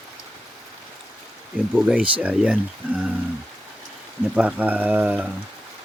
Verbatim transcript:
Yun po guys, ayan, uh, napaka